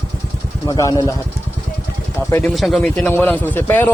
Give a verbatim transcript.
Magana lahat. Uh, pwede mo siyang gamitin ng walang susi. Pero